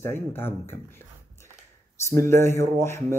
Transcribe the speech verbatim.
نستعين وتعالوا نكمل. بسم الله الرحمن